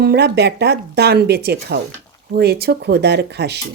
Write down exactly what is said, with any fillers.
তোমরা বেটা দান বেচে খাও, হয়েছ খোদার খাসি।